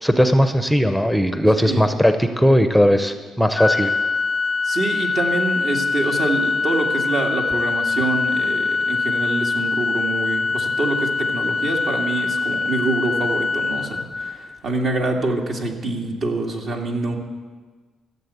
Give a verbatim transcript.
se te hace más sencillo, ¿no? Y lo haces Sí. más práctico y cada vez más fácil. Sí, y también, este, o sea, el- todo lo que es la, la programación eh, en general es un rubro muy, o sea, todo lo que es tecnologías para mí es como mi rubro favorito, ¿no? O sea, a mí me agrada todo lo que es I T y todo eso, o sea, a mí no